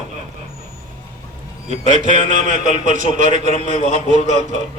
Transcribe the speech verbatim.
ये बैठे हैं ना, मैं कल परसों कार्यक्रम में वहां बोल रहा था,